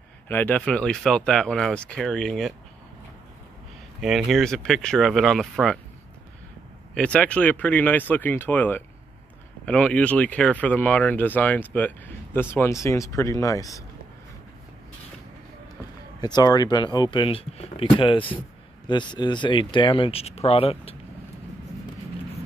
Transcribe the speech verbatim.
And I definitely felt that when I was carrying it. And here's a picture of it on the front. It's actually a pretty nice looking toilet. I don't usually care for the modern designs, but this one seems pretty nice. It's already been opened because this is a damaged product.